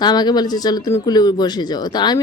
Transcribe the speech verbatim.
তা আমাকে বলেছে চলো তুমি কুলে বসে যাও। তা আমি